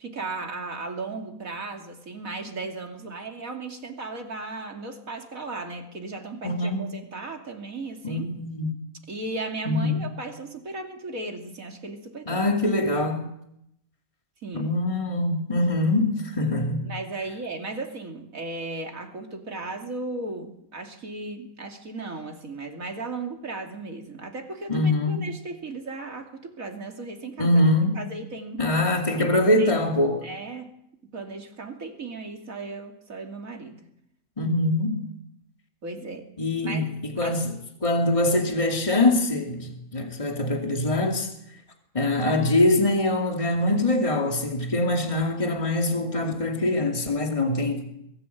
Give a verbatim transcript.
ficar a, a longo prazo, assim, mais de dez anos lá, é realmente tentar levar meus pais para lá, né? Porque eles já estão perto de Uhum. aposentar também, assim. Uhum. E a minha mãe e meu pai são super aventureiros, assim, acho que eles super Ah, que topam. legal. Sim. Hum, uhum. Mas aí é, mas assim, é, a curto prazo, acho que acho que não, assim, mas mais a longo prazo mesmo. Até porque eu também não Uhum. planejo ter filhos a, a curto prazo, né? Eu sou recém-casada, Uhum. casei tem Ah, tem que cinco aproveitar um meses, pouco. é, planejo ficar um tempinho aí, só eu, só eu e meu marido. Uhum. Pois é. Mas E, e quando, a- quando você tiver chance, já que você vai estar para aqueles lados, a a Disney é um lugar muito legal, assim, porque eu imaginava que era mais voltado para criança, mas não, tem.